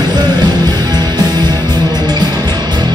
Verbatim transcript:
(no speech)